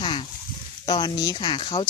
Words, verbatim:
ค่ะตอนนี้ค่ะเขา